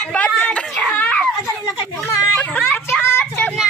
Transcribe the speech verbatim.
Bas. Ang galing lang kayo.